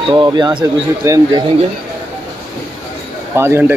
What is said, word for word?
तो अब यहाँ से दूसरी ट्रेन देखेंगे पाँच घंटे